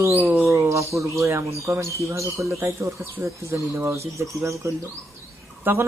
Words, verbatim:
তো অপূর্ব এমন কমেন্ট কিভাবে করলো, তাই তো ওর কাছ থেকে একটু জেনে নেওয়া উচিত যে কিভাবে করলো। তখন